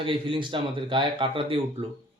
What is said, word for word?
এই ফিলিংসটা আমাদের গায়ে কাটা দিয়ে উঠলো।